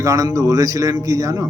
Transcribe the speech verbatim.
বিবেকানন্দ বলেছিলেন কি জানো?